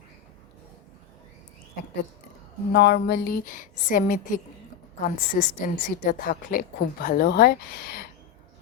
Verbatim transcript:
একটা normally semi thick কনসিস্টেন্সিটা থাকলে খুব ভালো হয়।